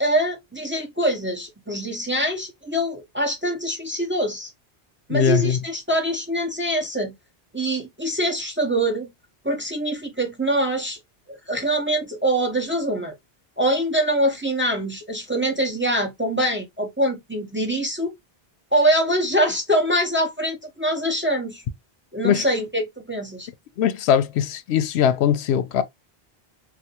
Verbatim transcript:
a dizer coisas prejudiciais e ele às tantas suicidou-se. Mas yeah. existem histórias semelhantes a essa. E isso é assustador, porque significa que nós realmente, ou das duas uma, ou ainda não afinamos as ferramentas de A tão bem ao ponto de impedir isso, ou elas já estão mais à frente do que nós achamos. Não mas, sei, o que é que tu pensas? Mas tu sabes que isso, isso já aconteceu cá.